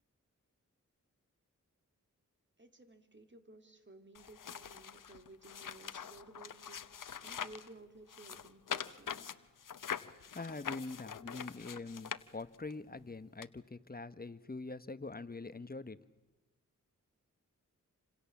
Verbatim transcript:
It's a meditative process for me. It is not meant for everything. It's about creative outlets to open questions. I have been dabbling in pottery again. I took a class a few years ago and really enjoyed it.